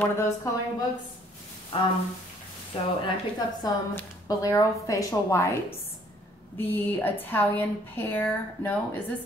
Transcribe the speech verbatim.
one of those coloring books. Um, so, and I picked up some Bolero facial wipes. The Italian pear, no, is this